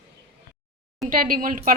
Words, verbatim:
ডিমটা ডিমোল্ড করা